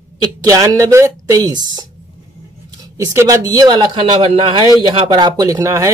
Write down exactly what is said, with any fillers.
इक्यानवे तेईस। इसके बाद ये वाला खाना भरना है, यहाँ पर आपको लिखना है